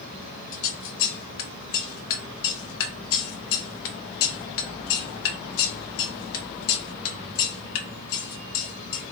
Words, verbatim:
(no speech)